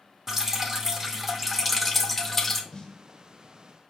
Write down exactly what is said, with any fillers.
(no speech)